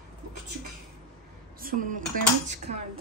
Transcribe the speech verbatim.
Bu küçük sunumluklarımı çıkardım.